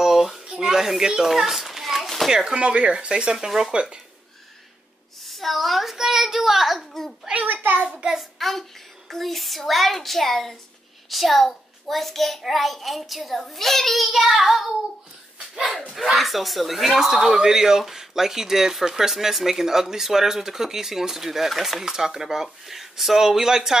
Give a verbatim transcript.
Oh, we let him get those. Here, come over here. Say something real quick. So I was gonna do a glue party with that because I'm glue sweater challenge. So let's get right into the video. He's so silly. He wants to do a video like he did for Christmas, making the ugly sweaters with the cookies. He wants to do that. That's what he's talking about. So we like